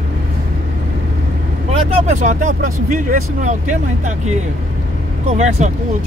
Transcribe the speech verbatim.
Bom, então pessoal, até o próximo vídeo. Esse não é o tema, a gente tá aqui, conversa com o